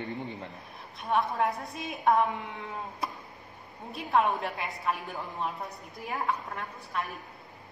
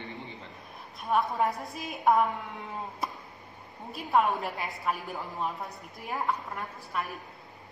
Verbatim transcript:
Dirimu gimana? Kalau aku rasa sih um, mungkin kalau udah kayak sekali ber-on one first gitu ya, aku pernah tuh sekali